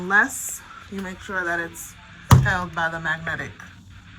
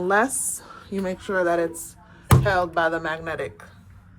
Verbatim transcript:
Unless you make sure that it's held by the magnetic